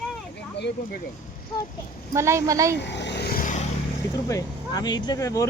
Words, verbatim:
मलाई मलाई किती रुपये आम्ही इथले बोर